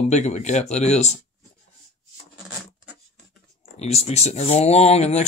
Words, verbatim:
How big of a gap that is. You just be sitting there going along, and the next